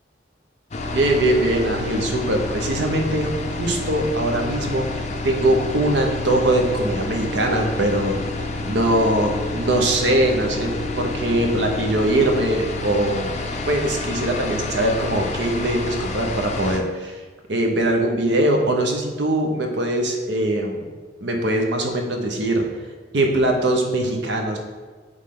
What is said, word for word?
Bien, bien, bien, Ángel, súper. Precisamente, justo ahora mismo tengo un antojo de comida mexicana, pero no, no sé, no sé por qué platillo irme, o pues quisiera también saber como qué medios comprar para poder eh, ver algún video, o no sé si tú me puedes, eh, me puedes más o menos decir qué platos mexicanos.